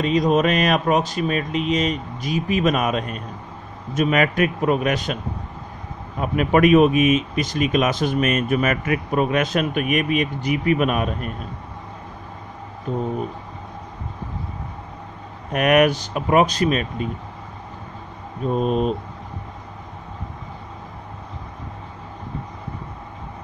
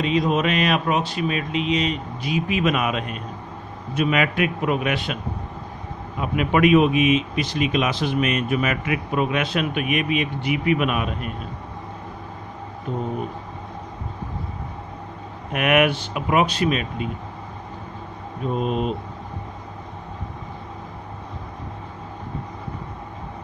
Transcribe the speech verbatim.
खरीद हो रहे हैं अप्रॉक्सीमेटली ये जीपी बना रहे हैं, ज्योमेट्रिक प्रोग्रेशन। आपने पढ़ी होगी पिछली क्लासेस में ज्योमेट्रिक प्रोग्रेशन, तो ये भी एक जीपी बना रहे हैं। तो एज अप्रॉक्सीमेटली जो